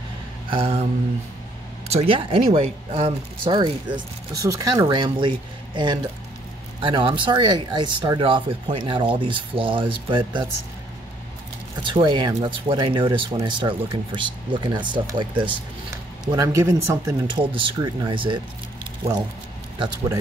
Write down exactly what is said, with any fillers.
Um, so yeah, anyway, um, sorry, this, this was kind of rambly, and I know, I'm sorry I, I started off with pointing out all these flaws, but that's that's who I am. That's what I notice when I start looking for looking at stuff like this. When I'm given something and told to scrutinize it, well, that's what I